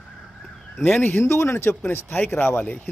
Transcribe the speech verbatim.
నేను హిందువునని చెప్పుకునే స్థాయికి రావాలి.